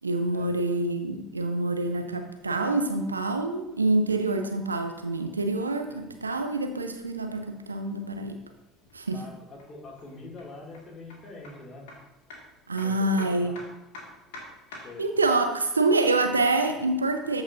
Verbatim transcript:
Eu morei eu morei na capital, em São Paulo, e interior de São Paulo também. Interior, capital, e depois fui lá pra capital da Paraíba. A, a, a comida lá deve ser bem diferente, né? Ai... Então, eu acostumei, eu até importei